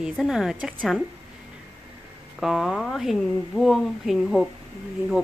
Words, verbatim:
thì rất là chắc chắn. Có hình vuông, hình hộp, hình hộp